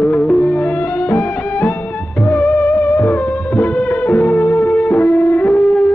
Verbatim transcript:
(no speech)